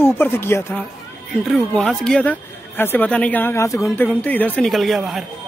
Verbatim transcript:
ऊपर से किया था इंटरव्यू, वहाँ से किया था, ऐसे पता नहीं कहाँ कहाँ से घूमते घूमते इधर से निकल गया बाहर।